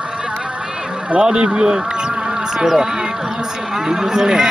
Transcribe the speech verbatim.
Halo, di view. Sudah. Di view.